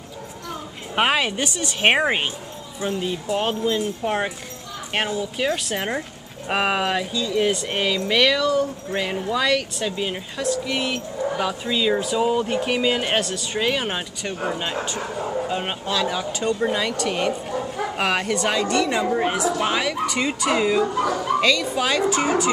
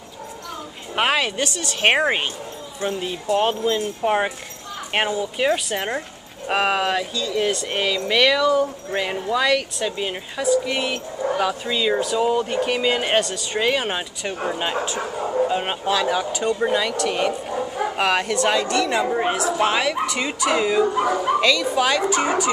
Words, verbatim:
Hi, this is Harry from the Baldwin Park Animal Care Center. Uh, he is a male, Grand White, Siberian Husky, about three years old. He came in as a stray on October on October nineteenth. Uh, his I D number is five two two, A five two two.